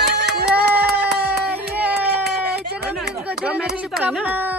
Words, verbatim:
ये ये चलो इनको दे मेरी शुभकामना।